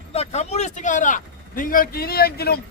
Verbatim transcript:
കമ്മ്യൂണിസ്റ്റുകാരാ, നിങ്ങൾക്ക് ഇനിയെങ്കിലും